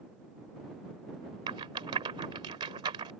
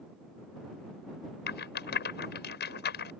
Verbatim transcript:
(no speech)